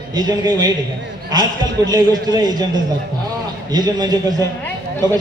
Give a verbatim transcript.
Agent काही वाईट आहे का? आजकाल कुठल्याही गोष्टीला एजंटच लागतो. एजंट म्हणजे कसं